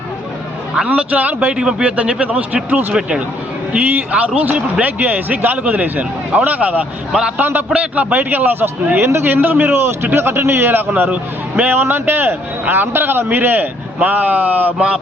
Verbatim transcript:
అన్న వచ్చినా కానీ బయటికి పంపించొద్దని చెప్పి ఇంతకుముందు స్ట్రిక్ట్ రూల్స్ పెట్టాడు. ఈ ఆ రూల్స్ని ఇప్పుడు బ్రేక్ చేసి గాలికి వదిలేశారు. అవునా కాదా? మరి అట్లాంటప్పుడే ఇట్లా బయటికి వెళ్ళాల్సి వస్తుంది. ఎందుకు ఎందుకు మీరు స్ట్రిక్ట్గా కంటిన్యూ చేయలేకున్నారు? మేమేమన్నా అంటే అంటారు కదా మీరే, మా మా